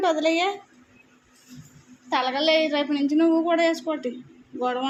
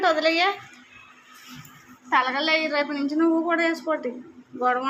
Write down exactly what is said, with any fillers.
వదిలేయ్యా తలగలే రేపు నుంచి నువ్వు కూడా వేసుకోటి గొడవ